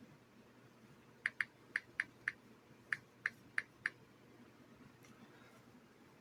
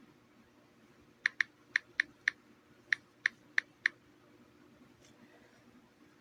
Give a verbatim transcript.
(no speech)